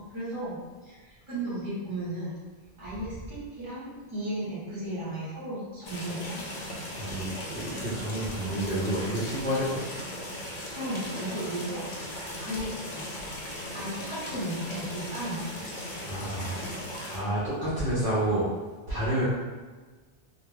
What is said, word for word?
그래서 근데 어디 보면은 아이에스티피랑 이엔에프제이랑 아예 서로 전공이야. 그 전공 전공인데 여기 어떻게 신고하셨어? 응, 그래서 이거 그게 아예 똑같은 애니까 아, 다 똑같은 회사하고 다른